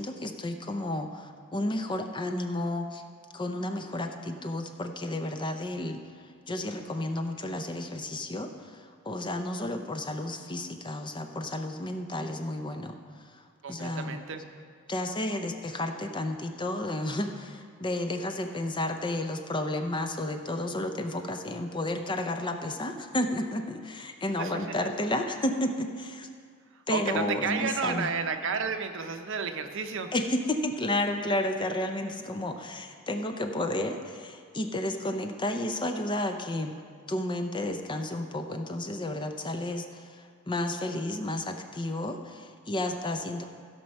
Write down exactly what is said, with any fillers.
siento que estoy como un mejor ánimo, con una mejor actitud, porque de verdad el, yo sí recomiendo mucho el hacer ejercicio, o sea, no solo por salud física, o sea, por salud mental es muy bueno. O sea, te hace despejarte tantito, de, de dejas de pensar de los problemas o de todo, solo te enfocas en poder cargar la pesa, en aguantártela. Pero, o que no te caigan, ¿no? en, la, en la cara mientras haces el ejercicio. Claro, claro, o sea, realmente es como, tengo que poder, y te desconecta, y eso ayuda a que tu mente descanse un poco. Entonces de verdad sales más feliz, más activo, y hasta siento